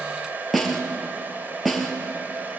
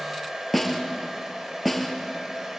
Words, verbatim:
(no speech)